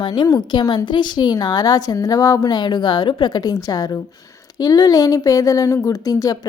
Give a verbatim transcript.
అని ముఖ్యమంత్రి శ్రీ నారా చంద్రబాబు నాయుడు గారు ప్రకటించారు. ఇల్లు లేని పేదలను గుర్తించే